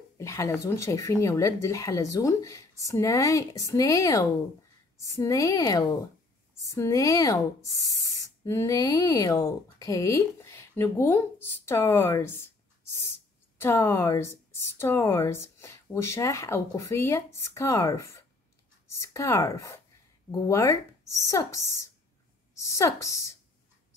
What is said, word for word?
الحلزون. شايفين يا ولاد الحلزون؟ سناي سنيل سنيل سنيل سنيل. اوكي نقوم stars stars stars. وشاح او كوفيه scarf scarf. جوار socks socks